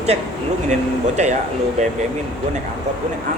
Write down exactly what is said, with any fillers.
Cek, lu nginin bocah ya, lu B B M-in, gue naik angkot, gue naik angkot.